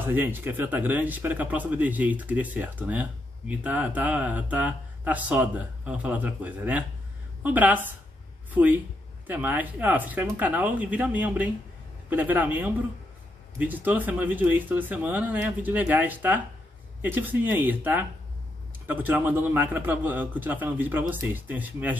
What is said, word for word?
Gente, café tá grande, espero que a próxima dê jeito, que dê certo, né? E tá, tá, tá, tá soda, vamos falar outra coisa, né? Um abraço, fui, até mais. Ah, se inscreve no canal e vira membro, hein? Pra virar membro, vídeo toda semana, vídeo extra toda semana, né? Vídeo legais, tá? E ativa o sininho aí, tá? Pra continuar mandando máquina, pra continuar fazendo vídeo pra vocês. Tem, me ajuda.